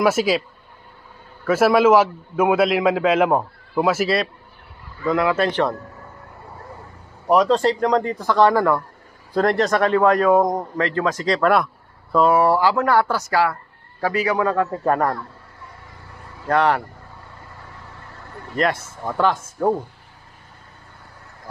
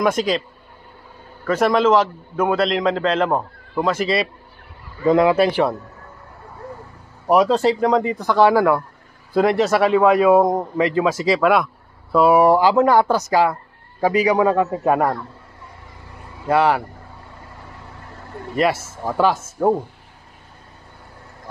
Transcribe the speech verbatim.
Masikip. Kung saan maluwag, dumudali naman manibela mo. Kung masikip, doon ang atensyon. Auto safe naman dito sa kanan, no? So, nandiyan sa kaliwa yung medyo masikip, ano? So, abang na-atras ka, kabigan mo ng kanting kanan. Yan. Yes, atras. Go.